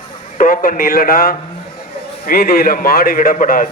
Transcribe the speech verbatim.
Token இல்லைன்னா வீதியில மாடு விடப்படாது.